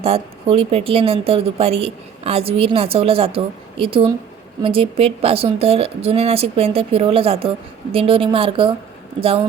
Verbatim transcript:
होळी पेटल्यानंतर दुपारी आजवीर नाचवला जातो. इथून म्हणजे पेठपासून तर जुने नाशिकपर्यंत फिरवलं जातं. दिंडोरी मार्ग जाऊन